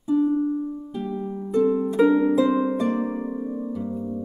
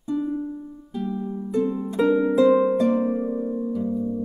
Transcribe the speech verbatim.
(no speech)